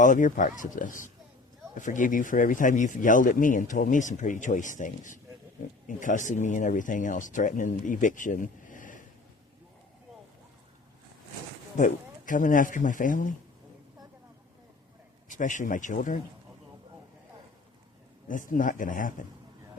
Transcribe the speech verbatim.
all of your parts of this. I forgive you for every time you've yelled at me and told me some pretty choice things, and cussing me and everything else, threatening eviction. But coming after my family, especially my children, that's not going to happen.